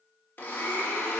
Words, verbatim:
(no speech)